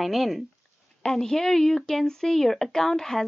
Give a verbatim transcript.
sign in. And here you can see your account has